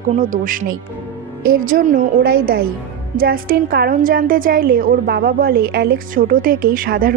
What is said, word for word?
কোনো দোষ নেই, এর জন্য ওরাই দায়ী। জাস্টিন কারণ জানতে চাইলে ওর বাবা বলে অ্যালেক্স ছোট থেকেই সাধারণ